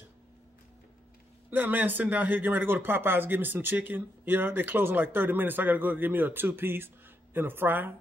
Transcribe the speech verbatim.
That man sitting down here getting ready to go to Popeyes, give me some chicken. You know, they're closing like thirty minutes. I got to go give me a two-piece and a fry.